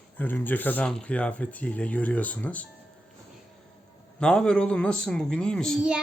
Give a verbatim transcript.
Örümcek adam kıyafetiyle görüyorsunuz. Ne haber oğlum? Nasılsın bugün? İyi misin? Ya.